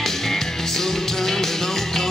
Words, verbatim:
Sometimes it don't come.